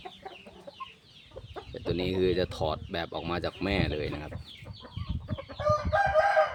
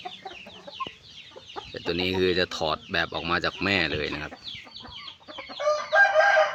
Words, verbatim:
แต่ตัวนี้คือจะถอดแบบออกมาจากแม่เลยนะครับ